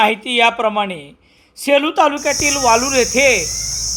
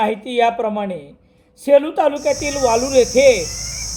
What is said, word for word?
माहिती याप्रमाणे सेलू तालुक्यातील वालूर येथे